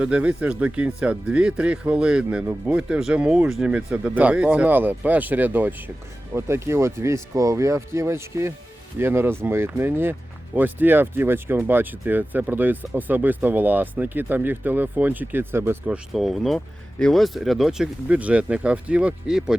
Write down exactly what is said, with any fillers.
Додивіться ж до кінця, дві-три хвилини, ну будьте вже мужніми це додивитися. Так, погнали, перший рядочок. Отакі от військові автівочки, є нерозмитнені. Ось ті автівочки, бачите, це продають особисто власники, там їх телефончики, це безкоштовно. І ось рядочок бюджетних автівок і по